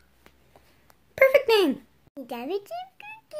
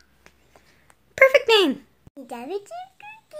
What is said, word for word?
Perfect name.